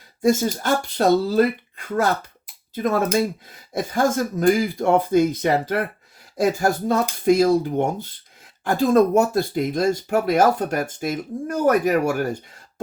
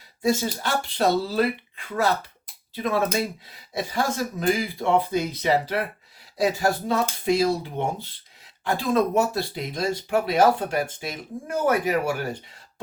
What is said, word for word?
This is absolute crap. Do you know what I mean? It hasn't moved off the centre. It has not failed once. I don't know what the steel is. Probably Alphabet steel. No idea what it is.